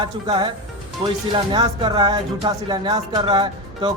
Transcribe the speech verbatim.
आ चुका है, कोई शिलान्यास कर रहा है, झूठा शिलान्यास कर रहा है। तो